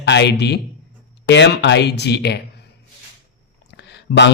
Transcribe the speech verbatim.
I D M I G A